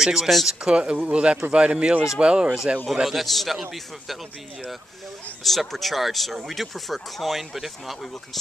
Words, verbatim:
Sixpence, will that provide a meal as well, or is that? Will oh, that no, that's that'll be for, that'll be uh, a separate charge, sir. We do prefer coin, but if not, we will consider